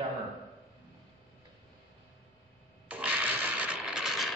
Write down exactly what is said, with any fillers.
Hammer.